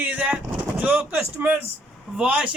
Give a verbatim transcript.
is जो customers wash